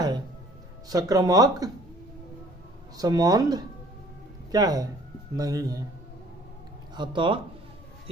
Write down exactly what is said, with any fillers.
है? संक्रामक संबंध क्या है? नहीं है। अतः